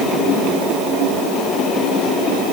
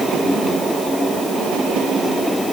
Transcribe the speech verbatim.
(no speech)